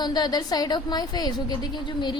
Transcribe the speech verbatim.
on the other side of my face. Okay, देखिए जो मेरी